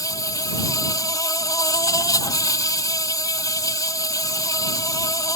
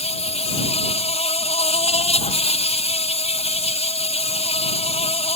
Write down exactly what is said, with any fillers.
(no speech)